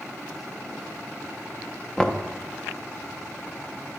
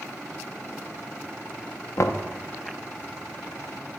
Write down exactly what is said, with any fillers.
(no speech)